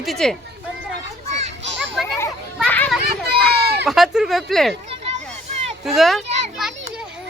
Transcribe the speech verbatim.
कितीचे? पाच रुपये प्लेट. तुझं